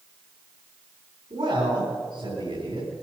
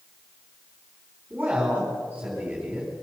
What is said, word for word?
"Well," said the Idiot.